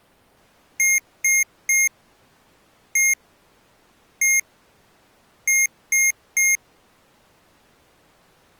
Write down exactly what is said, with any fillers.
(no speech)